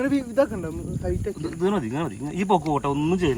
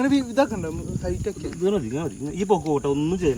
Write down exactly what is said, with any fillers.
ഇതൊക്കെ ഉണ്ടോ ഹൈറ്റൊക്കെ ഈ പൊക്കോട്ടെ ഒന്നും ചെയ്യില്ല.